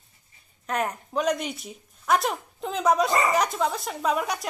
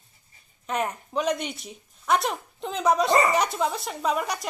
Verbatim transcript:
হ্যাঁ বলে দিয়েছি। আছো তুমি বাবার সঙ্গে আছো, বাবার সঙ্গে বাবার কাছে